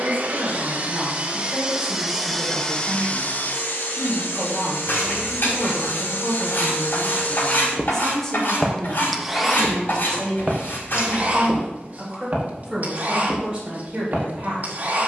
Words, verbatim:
A cripple for which law enforcement appeared to have passed.